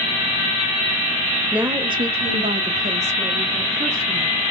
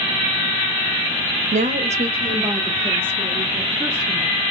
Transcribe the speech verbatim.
Now as we came by the place where we had first met,